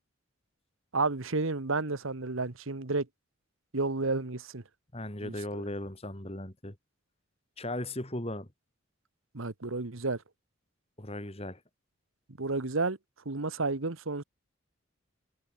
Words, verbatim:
Abi bir şey diyeyim mi? Ben de Sunderland'çıyım. Direkt yollayalım gitsin. Bence de Leicester. yollayalım Sunderland'i. Chelsea Fulham. Bak bura güzel. Bura güzel. Bura güzel. Fulma saygım son.